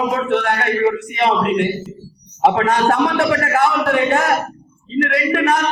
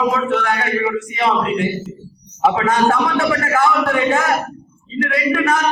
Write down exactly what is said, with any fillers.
சொல்றாங்க இது ஒரு விஷயம் அப்படின்னு. அப்ப நான் சம்பந்தப்பட்ட காவல்துறையில இன்னும் ரெண்டு நாள்